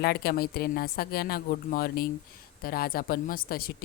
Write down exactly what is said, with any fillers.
लाडक्या मैत्रिणींना सगळ्यांना गुड मॉर्निंग। तर आज आपण मस्त अशी